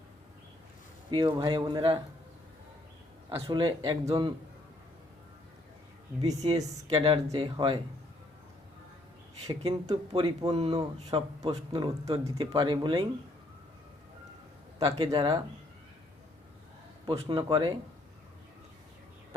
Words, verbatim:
প্রিয় ভাই বোনেরা, আসলে একজন বিসিএস ক্যাডার যে হয় সে কিন্তু পরিপূর্ণ সব প্রশ্নের উত্তর দিতে পারে বলেই তাকে যারা প্রশ্ন করে